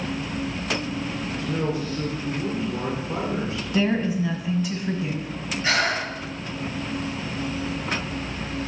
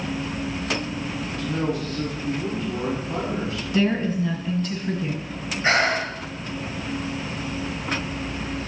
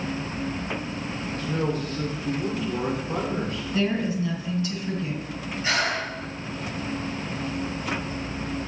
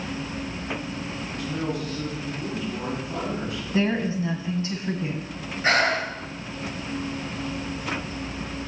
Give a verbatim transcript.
There is nothing to forgive.